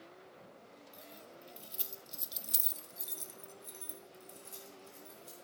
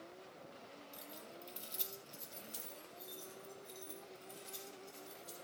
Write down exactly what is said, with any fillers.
(no speech)